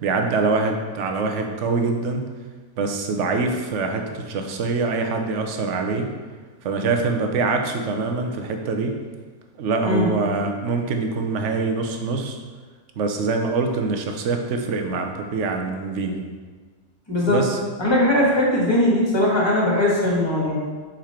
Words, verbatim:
بيعدي على واحد على واحد قوي جدا بس ضعيف في حتة الشخصية، أي حد يأثر عليه. فأنا شايف امبابي عكسه تماما في الحتة دي. لا هو امم ممكن يكون مهاري نص نص، بس زي ما قلت إن الشخصية بتفرق مع امبابي عن فيني. بالظبط، بس عندك حاجه في حته فيني دي بصراحه، انا بحس انه